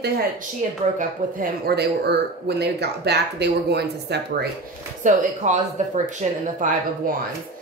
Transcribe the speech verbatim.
they had she had broke up with him, or they were or when they got back they were going to separate. So it caused the friction in the Five of Wands.